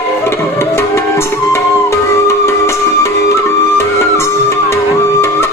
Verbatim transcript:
(no speech)